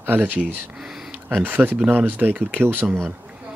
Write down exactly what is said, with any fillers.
allergies, and thirty bananas a day could kill someone.